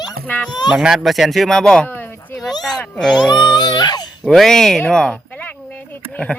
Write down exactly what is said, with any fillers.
บักนัดบักนัดบ่เสียนชื่อมาบ่เออชื่อว่าตอดเออเว้ยเนาะไปล้างในที่